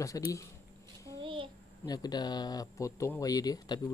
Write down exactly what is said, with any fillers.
Dah tadi ni aku dah potong wire dia, tapi